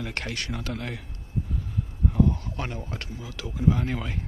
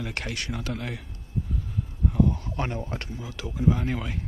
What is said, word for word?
location, I don't know. Oh, I know what I'm talking about anyway.